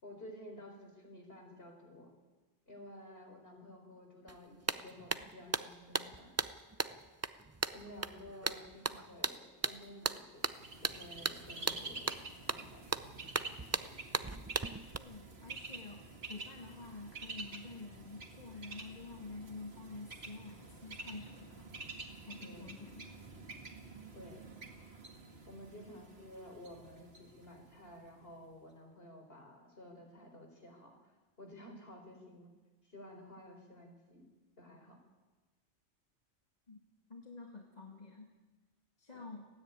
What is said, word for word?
我最近倒是吃米饭比较多，因为我男朋友和我住到了一起，我比较喜欢吃米饭。我们两个就是工作，呃，而且煮饭的话可以一个人做，然后另外一个人帮人洗碗、洗菜什么的，还挺方便。对，我们经常是我们自己买菜，然后我男朋友把所有的菜都切好，我只要炒就行了。洗碗的话有洗碗机，就还好。那真的很方便。像